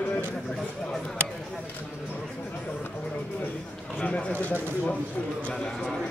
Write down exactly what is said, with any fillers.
لا لا